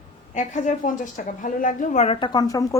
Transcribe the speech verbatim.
এক হাজার পঞ্চাশ টাকা। ভালো লাগলে অর্ডারটা কনফার্ম করুন।